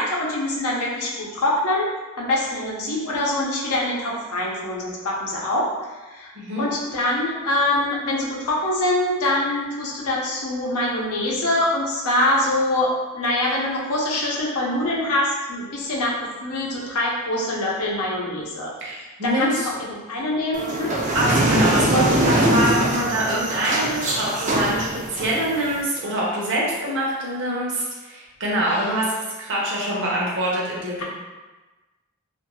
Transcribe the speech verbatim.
Und die müssen dann wirklich gut trocknen, am besten in einem Sieb oder so, nicht wieder in den Topf reinfüllen, sonst backen sie auch. Mhm. Und dann, ähm, wenn sie gut trocken sind, dann tust du dazu Mayonnaise, und zwar so, naja, wenn du eine große Schüssel voll Nudeln hast, ein bisschen nach Gefühl, so drei große Löffel Mayonnaise. Dann kannst du auch irgendeine nehmen. Also, ob du da irgendeine nimmst, ob du da eine spezielle nimmst oder ob du selbstgemachte nimmst. Genau, du hast es gerade schon beantwortet, indem du